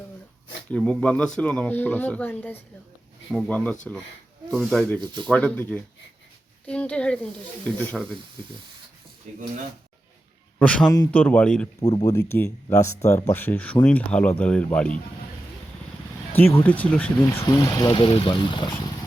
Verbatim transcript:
কি মুখ বাঁধা ছিল না মুখ খোলা ছিল? মুখ বাঁধা ছিল। মুখ বাঁধা ছিল, তুমি তাই দেখেছো? কয়টার দিকে? তিনটে সাড়ে তিনটে। তিনটে সাড়ে তিনটের দিকে। প্রশান্তর বাড়ির পূর্ব দিকে রাস্তার পাশে সুনীল হাওলাদারের বাড়ি। কি ঘটেছিল সেদিন সুনীল হাওলাদারের বাড়ির পাশে?